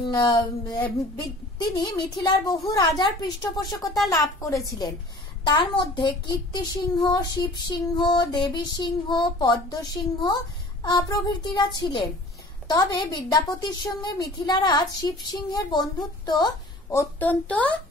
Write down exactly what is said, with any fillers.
তিনি মিথিলার বহু রাজার পৃষ্ঠপোষকতা লাভ করেছিলেন। তার মধ্যে কীর্তি সিংহ, শিব সিংহ, দেবী সিংহ, পদ্ম সিংহ প্রভৃতিরা ছিলেন। তবে বিদ্যাপতির সঙ্গে মিথিলা রাজ শিব সিংহের বন্ধুত্ব অত্যন্ত